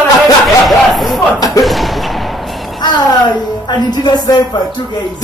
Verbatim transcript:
Ah, and you did a sniper, two guys.